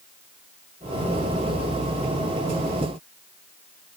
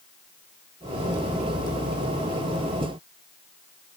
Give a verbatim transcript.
(no speech)